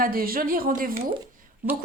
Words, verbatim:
On a des jolis rendez-vous.